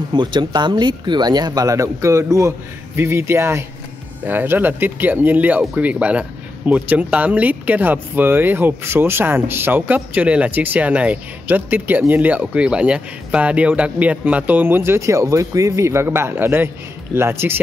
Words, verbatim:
một chấm tám lít quý vị bạn nhé, và là động cơ đua vê vê tê i. Đấy, rất là tiết kiệm nhiên liệu quý vị các bạn ạ. một chấm tám lít kết hợp với hộp số sàn sáu cấp, cho nên là chiếc xe này rất tiết kiệm nhiên liệu quý vị bạn nhé. Và điều đặc biệt mà tôi muốn giới thiệu với quý vị và các bạn ở đây là chiếc xe